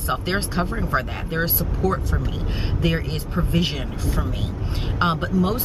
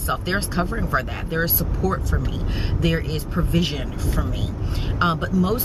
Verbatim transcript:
There's covering for that. There is support for me. There is provision for me. Uh, but most